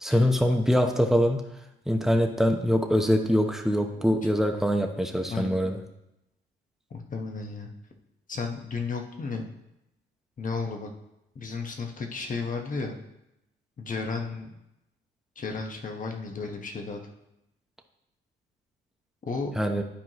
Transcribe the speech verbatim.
Senin son bir hafta falan internetten yok özet yok şu yok bu yazarak falan yapmaya çalışacağım bu Aynen. arada. Muhtemelen ya. Sen dün yoktun ya. Ne oldu bak. Bizim sınıftaki şey vardı ya. Ceren, Ceren Şevval miydi? Öyle bir şeydi adı. O Yani